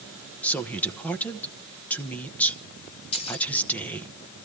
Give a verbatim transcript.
So he departed to meet at his day